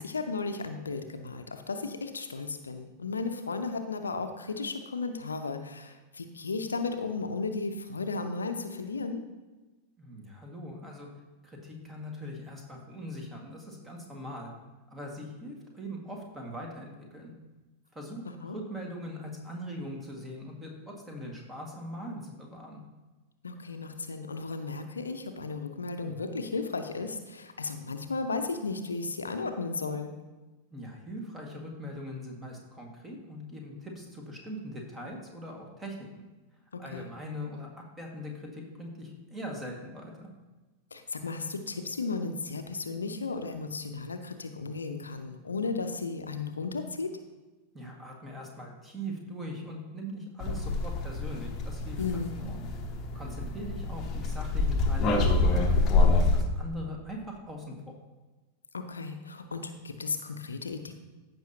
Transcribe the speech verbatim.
Ich habe neulich ein Bild gemalt, auf das ich echt stolz bin. Und meine Freunde hatten aber auch kritische Kommentare. Wie gehe ich damit um, ohne die Freude am Malen zu verlieren? Hm, Ja, hallo. Also Kritik kann natürlich erstmal verunsichern. Das ist ganz normal. Aber sie hilft eben oft beim Weiterentwickeln. Versuch Aha, Rückmeldungen als Anregung zu sehen und mir trotzdem den Spaß am Malen zu bewahren. okay, macht Sinn. Und woran merke ich, ob eine Rückmeldung wirklich hilfreich ist? Also manchmal weiß ich nicht, wie ich sie einordnen soll. Ja, hilfreiche Rückmeldungen sind meist konkret und geben Tipps zu bestimmten Details oder auch Techniken. Okay. Allgemeine oder abwertende Kritik bringt dich eher selten weiter. Sag mal, hast du Tipps, wie man mit sehr persönlicher oder emotionaler Kritik umgehen kann, ohne dass sie einen runterzieht? Ja, atme erstmal tief durch und nimm nicht alles sofort persönlich. Das hilft ganz Hm. enorm. Konzentriere dich auf die sachlichen Teile des Right, Bilders und lass okay. das andere einfach außen vor. Okay. Und gibt es konkrete Ideen?